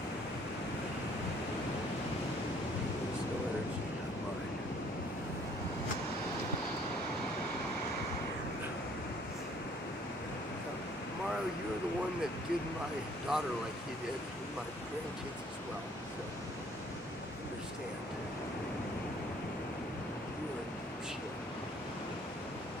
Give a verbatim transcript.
Mario, you're the one that did my daughter like you did, and my grandkids as well, so understand. You're a deep shit.